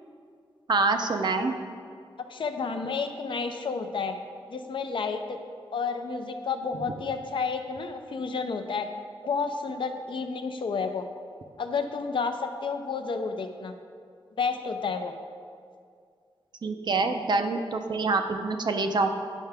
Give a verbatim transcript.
हाँ सुना है। अक्षरधाम में एक नाइट शो होता है जिसमें लाइट और म्यूजिक का बहुत ही अच्छा एक ना फ्यूजन होता है। बहुत सुंदर इवनिंग शो है वो। अगर तुम जा सकते हो वो जरूर देखना। बेस्ट होता है वो। ठीक है डन, तो फिर यहाँ पे भी मैं चले जाऊंगी।